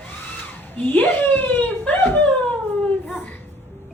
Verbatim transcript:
Yay!